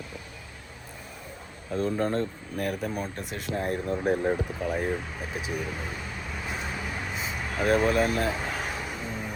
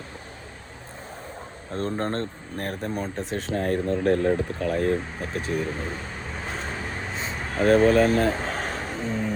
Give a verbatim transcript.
അതുകൊണ്ടാണ് നേരത്തെ മോണിറ്റൈസേഷൻ ആയിരുന്നവരുടെ എല്ലാം എടുത്ത് കളയുകയും ഒക്കെ ചെയ്തിരുന്നത്. അതേപോലെ തന്നെ